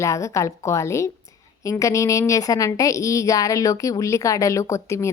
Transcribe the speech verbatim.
ఇలాగా కలుపుకోవాలి. ఇంకా నేనేం చేశానంటే ఈ గారెల్లోకి ఉల్లికాడలు, కొత్తిమీర